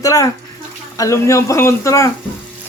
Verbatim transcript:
Tara! Alam niya ang pangontra.